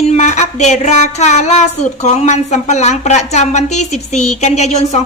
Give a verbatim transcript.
มาอัปเดตราคาล่าสุดของมันสำปะหลังประจำวันที่สิบสี่กันยายนสอง